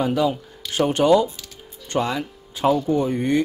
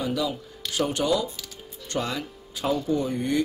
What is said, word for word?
转动手肘，转超过鱼。